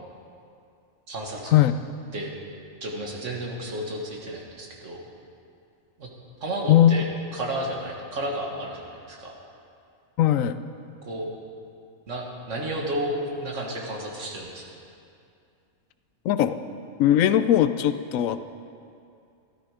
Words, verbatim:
観察はい。で、ちょっとごめんなさい、全然僕想像ついてないんですけど、ま卵って殻じゃない、殻があるじゃないですか。あ、はい。こう、な、何をどんな感じで観察してるんですか？なんか、上の方ちょっと